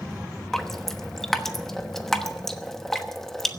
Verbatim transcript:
(no speech)